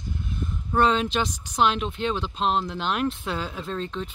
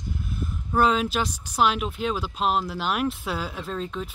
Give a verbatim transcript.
Rowan just signed off here with a par on the ninth, uh, a very good